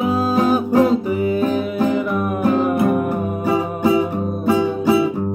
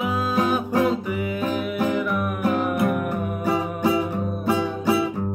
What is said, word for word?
(no speech)